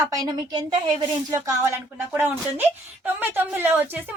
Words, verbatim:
ఆ పైన మీకు ఎంత హెవీ రేంజ్ లో కావాలనుకున్నా కూడా ఉంటుంది. తొంభై తొమ్మిదిలో వచ్చేసి